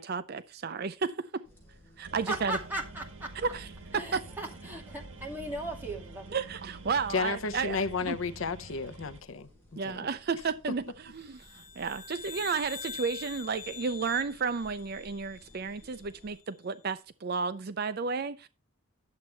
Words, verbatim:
topic. Sorry. I just had a... And we know a few of them. Well, Jennifer, I, she I, may want to reach out to you. No, I'm kidding. I'm yeah. kidding. No. Yeah. Just, you know, I had a situation, like, you learn from when you're in your experiences, which make the best blogs, by the way.